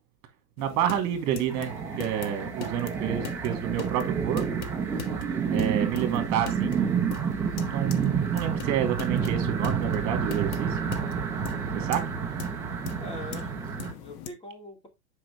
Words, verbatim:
Na barra livre ali, né, é, usando o peso, o peso do meu próprio corpo, é, me levantar assim, não, não lembro se é exatamente esse o nome, na verdade, do exercício, você sabe?